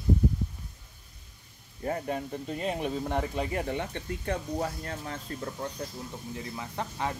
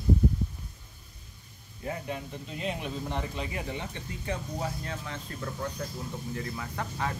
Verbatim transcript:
Ya, dan tentunya yang lebih menarik lagi adalah ketika buahnya masih berproses untuk menjadi masak, ada